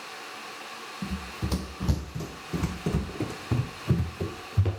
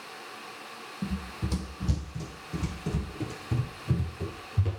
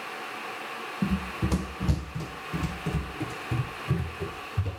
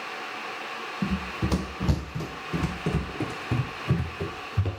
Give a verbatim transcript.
(no speech)